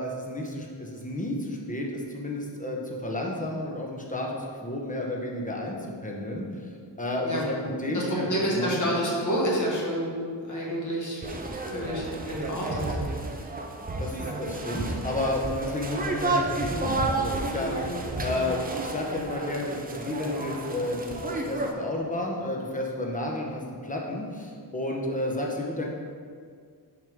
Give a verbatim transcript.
Es ist nicht zu sp es ist nie zu spät, es zumindest, äh, zu verlangsamen und auf 'n Status quo mehr oder weniger einzupendeln. Äh, und das Ja, hat in dem das Sinne Problem ist, der Status quo ist ja schon eigentlich völlig in Ordnung. Das ist das stimmt. Aber deswegen muss ich ja nicht äh, ich sage jetzt mal gerne, das ist wie wenn du jetzt, äh, du fährst auf der Autobahn, äh, du fährst über 'n Nagel und hast 'n Platten und, äh, sagst dir: „Gut, der